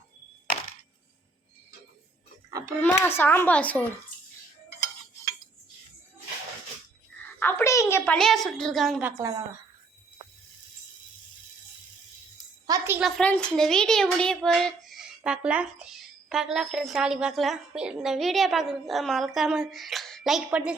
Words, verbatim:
அப்புறமா சாம்பார் சோறு. அப்படியே இங்கே பழையா சுட்டுருக்காங்க பார்க்கலாம் வாங்க. பார்த்தீங்களா ஃப்ரெண்ட்ஸ், இந்த வீடியோ முடிய போய் பார்க்கலாம் பார்க்கலாம் ஃப்ரெண்ட்ஸ் நாளைக்கு பார்க்கலாம். இந்த வீடியோ பார்க்குறதுக்கு மறக்காமல் லைக் பண்ணி